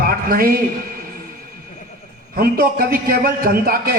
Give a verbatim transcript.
पाठ नहीं, हम तो कभी केवल जनता के